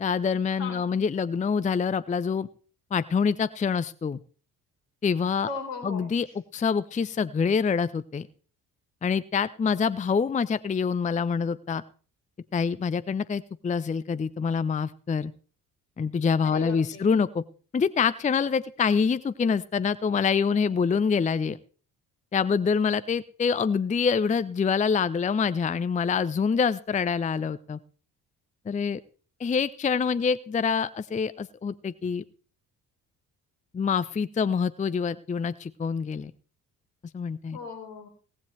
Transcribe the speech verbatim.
त्या दरम्यान अ, हां. म्हणजे लग्न झाल्यावर आपला जो पाठवणीचा क्षण असतो, तेव्हा हो, हो, हो. अगदी ओक्साबोक्शी सगळे रडत होते आणि त्यात माझा भाऊ माझ्याकडे येऊन मला म्हणत होता, की "ताई माझ्याकडनं काही चुकलं असेल कधी तर मला माफ कर आणि तुझ्या अरे भावाला बापरे! विसरू नको." म्हणजे त्या क्षणाला त्याची काहीही चुकी नसताना तो मला येऊन हे बोलून गेला जे, त्याबद्दल मला ते ते अगदी एवढं जीवाला लागलं माझ्या आणि मला अजून जास्त रडायला आलं होतं. तर हे हे क्षण म्हणजे एक जरा असे असे होते, की माफीचं महत्त्व जीवात जीवनात शिकवून गेले, असं म्हणता येईल. हो.